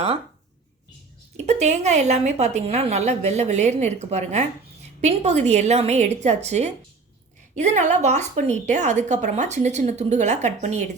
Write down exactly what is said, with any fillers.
இப்போ தேங்காய் எல்லாமே பார்த்திங்கன்னா நல்லா வெள்ளை வெளியேர்னு இருக்குது பாருங்கள். பின்பகுதி எல்லாமே எடுத்தாச்சு. இதை நல்லா வாஷ் பண்ணிவிட்டு அதுக்கப்புறமா சின்ன சின்ன துண்டுகளாக கட் பண்ணி எடுத்து